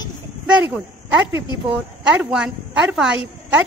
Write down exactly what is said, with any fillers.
Very good. Add fifty-four, add one, add five, add